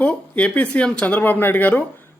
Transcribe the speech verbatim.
AP CM Chandrababu Naidu గారు